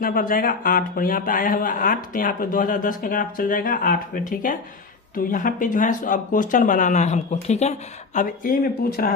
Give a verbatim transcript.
कितना पर जाएगा, आठ पर। यहाँ पे आया हुआ आठ, तो यहाँ पे दो हज़ार दस का ग्राफ चल जाएगा आठ पे, ठीक है। तो यहाँ पे जो है अब क्वेश्चन बनाना है हमको, ठीक है। अब ए में पूछ रहा है